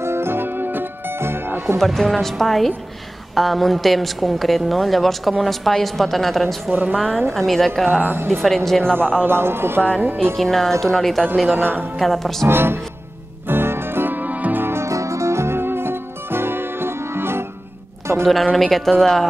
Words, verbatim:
Compartir un espai amb un temps concret, no? Llavors, com un espai es pot anar transformant a mesura que diferent gent el va ocupant i quina tonalitat li dona cada persona. Com donant una miqueta de